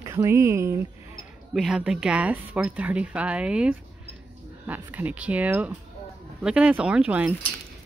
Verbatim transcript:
clean. We have the Guess for thirty-five. That's kind of cute. Look at this orange one.